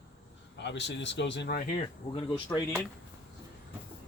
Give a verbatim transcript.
Obviously this goes in right here. We're going to go straight in.